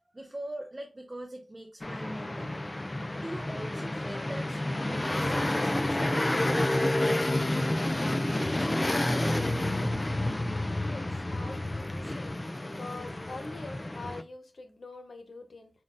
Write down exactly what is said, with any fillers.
before, like, because it makes my morning. Do you also feel that scrolling sometimes distracts you from focusing on reading or learning? Yes, I feel the same because earlier I used to ignore my routine